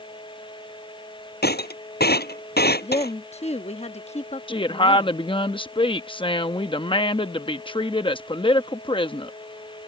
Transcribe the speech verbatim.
Then, too, we had to keep up with She had hardly begun to speak, saying we demanded to be treated as political prisoners.